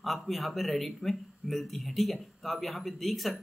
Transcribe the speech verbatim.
आपको यहाँ पे रेडिट में मिलती हैं, ठीक है। तो आप यहाँ पे देख सकते